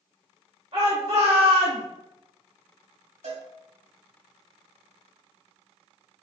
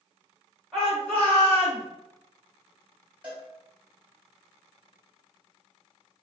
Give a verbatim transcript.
Advan!